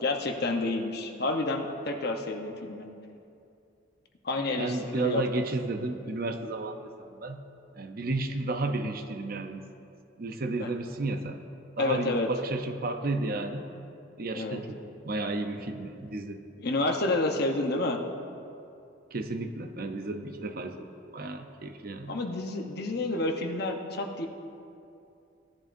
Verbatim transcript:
Gerçekten değilmiş. Harbiden tekrar sevdim filmi. Aynı eleştiri biraz daha geç izledim. Üniversite zamanında izledim ben. Yani bilinçli, daha bilinçliydim yani. Lisede izlemişsin ya sen. Daha evet evet. Bakış açım farklıydı yani. Gerçekten evet. Bayağı iyi bir film, dizi. Üniversitede de sevdin değil mi? Kesinlikle. Ben izledim, iki defa izledim. Bayağı keyifli yani. Ama dizi, dizi değil de böyle filmler çat deyip